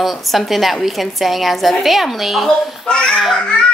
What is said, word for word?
something that we can sing as a family. Um,